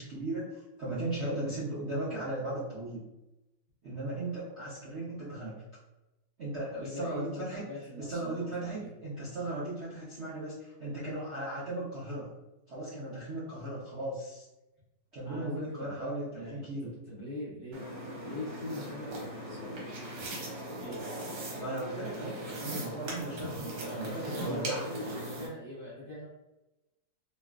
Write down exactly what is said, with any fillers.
كبيره، فما كانش هيقدر يسد قدامك على المدى الطويل. انما انت عسكريا انت اتغلبت. انت الثغره دي طبيعي اتفتحت، طبيعة الثغره النصر دي اتفتحت كده. انت الثغره دي اتفتحت اسمعني بس. انت كانوا على اعتاب القاهره، خلاص كانوا داخلين القاهره خلاص، كان بينهم على وبين القاهره فكرة، حوالي ثلاثين آه كيلو. طب ليه ليه ليه كل شوية يعملوا حصار؟ ليه؟ ما انا قلت لك اهو، الموضوع ده مش هياخد، ما هو ده كده يبقى ده تاني